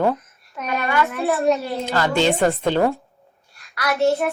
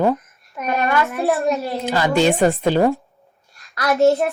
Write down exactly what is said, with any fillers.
ఆ దేశస్తులు ఆ దేశ